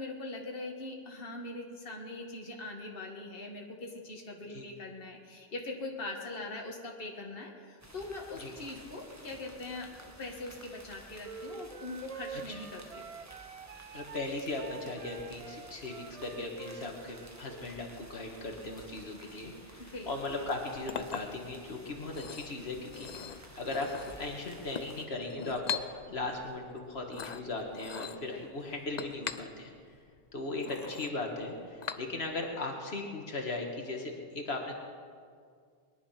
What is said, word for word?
मेरे को लग रहा है कि हाँ, मेरे सामने ये चीज़ें आने वाली हैं, मेरे को किसी चीज़ का बिल पे जी, करना है या फिर कोई पार्सल आ रहा है उसका पे करना है, तो मैं उस जी। चीज़ को क्या कहते हैं पैसे उसके बचा के रखती हूँ और उनको खर्च अच्छा, नहीं करती हूँ। मतलब पहले से आप बचा के रखती हैं, सेविंग्स करके रखती हैं, जैसे आपके हस्बैंड आपको गाइड करते हैं उन चीज़ों के लिए और बिल्कुल, मतलब काफ़ी चीज़ें बताती भी हैं, जो कि बहुत अच्छी चीज़ है क्योंकि अगर आप टेंशन प्लानिंग नहीं करेंगे तो आपको लास्ट मोमेंट पे बहुत इश्यूज़ आते हैं और फिर वो हैंडल भी नहीं हो पाते हैं। तो वो एक अच्छी बात है। लेकिन अगर आपसे ही पूछा जाए कि जैसे एक आपने